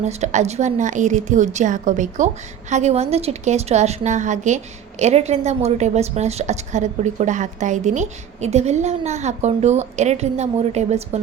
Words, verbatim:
ಅಷ್ಟು ಅಜ್ವನ್ನ ಈ ರೀತಿ ಉಜ್ಜಿ ಹಾಕೋಬೇಕು. ಹಾಗೆ ಒಂದು ಚಿಟಿಕೆಯಷ್ಟು ಅರಿಶಿನ ಹಾಗೆ ಎರಡರಿಂದ ಮೂರು ಟೇಬಲ್ ಸ್ಪೂನಷ್ಟು ಅಚ್ಚ ಖಾರದ ಪುಡಿ ಕೂಡ ಹಾಕ್ತಾ ಇದ್ದೀನಿ. ಇದೆಲ್ಲವನ್ನ ಹಾಕ್ಕೊಂಡು ಎರಡರಿಂದ ಮೂರು ಟೇಬಲ್ ಸ್ಪೂನ್